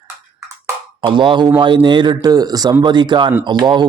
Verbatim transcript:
അള്ളാഹുവുമായി നേരിട്ട് സംവദിക്കാൻ, അള്ളാഹു